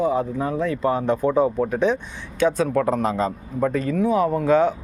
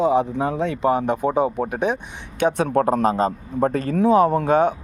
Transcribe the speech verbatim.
அதனால தான் இப்போ அந்த ஃபோட்டோவை போட்டுட்டு கேப்ஷன் போட்டிருந்தாங்க. பட் இன்னும் அவங்க